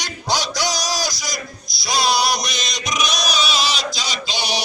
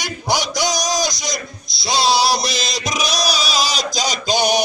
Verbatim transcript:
покажем, що ми браття.